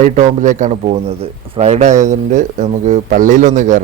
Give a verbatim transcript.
ടോംബിലേക്കാണ് പോകുന്നത്. ഫ്രൈഡേ ആയതുകൊണ്ട് നമുക്ക് പള്ളിയിലൊന്ന് കയറാം.